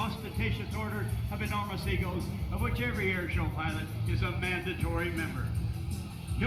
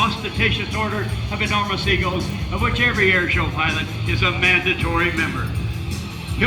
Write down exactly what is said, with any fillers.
Ostentatious Order of Enormous Egos, of which every airshow pilot is a mandatory member.